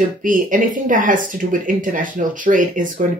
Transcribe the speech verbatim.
to be anything that has to do with international trade is going to